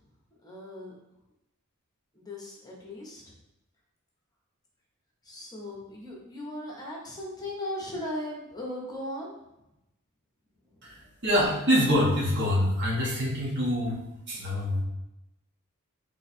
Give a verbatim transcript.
uh, this at least. So you you want to add something, or should I uh, go on? Yeah, please go on, please go on. I'm just thinking to um,